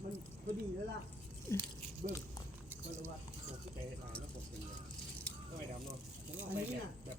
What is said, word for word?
มันพอดีแล้วล่ะเบิ้งบรรวัตผมที่ไปหลายแล้วผมเป็นก็ไปดำเนาะผมก็ไปแบบแบบ